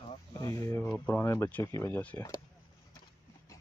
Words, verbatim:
ये वो पुराने बच्चों की वजह से है।